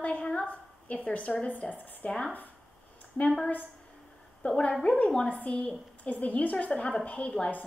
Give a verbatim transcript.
they have, if they're service desk staff members. But what I really want to see is the users that have a paid license.